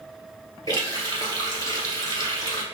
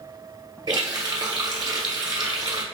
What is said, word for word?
(no speech)